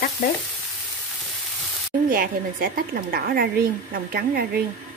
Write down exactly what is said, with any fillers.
Tắt bếp. Trứng gà thì mình sẽ tách lòng đỏ ra riêng, lòng trắng ra riêng.